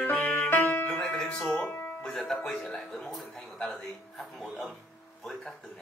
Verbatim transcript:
Lúc nãy ta đếm số, bây giờ ta quay trở lại với mẫu định thanh của ta là gì? H một âm với các từ này.